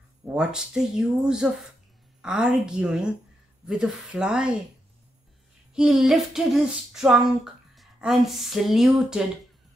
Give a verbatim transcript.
What's the use of arguing with a fly? He lifted his trunk and saluted